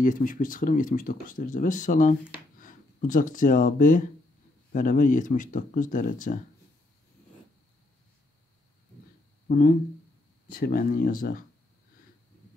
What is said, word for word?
yetmiş bir çıxırım, yetmiş doqquz dərəcə. Və salam. Bucaq cavabı bərabər yetmiş doqquz dərəcə. Bunun çəbənini yazaq.